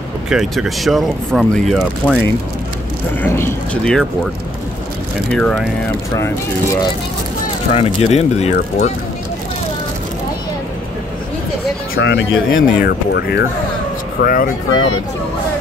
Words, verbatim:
Okay, took a shuttle from the uh, plane to the airport, and here I am trying to uh, trying to get into the airport. Trying to get in the airport here. It's crowded, crowded.